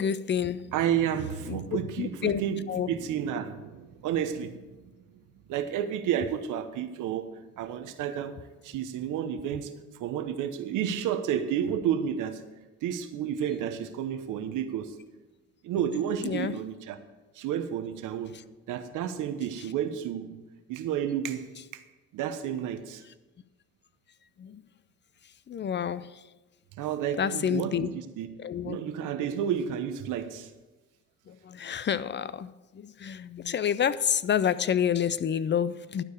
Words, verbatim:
ghosting I am fu- freaking freaking people. hating her. Honestly. Like every day I go to her page or I'm on Instagram, she's in one event, from one event to it's short. eh, They even told me that this event that she's coming for in Lagos, you know, the one she did in Yeah. Onitsha, she went for Onitsha own. That that same day she went to is it not Enugu? That same night. Wow. I was like, That same what would you thing. say? No, you can there's no way you can use flights. Wow. Actually, that's that's actually honestly lovely.